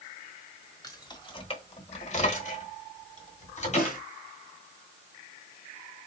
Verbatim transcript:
(no speech)